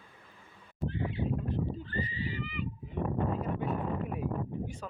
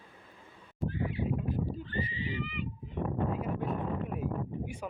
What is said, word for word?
এখানে সত্যি বেশি নেই, এখানে বেশি সত্যি নেই।